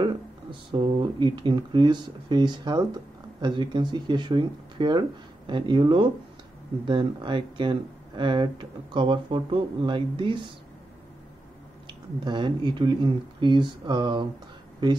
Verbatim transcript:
so it increase face health. As you can see here showing fair and yellow. Then I can add cover photo like this, then it will increase uh, face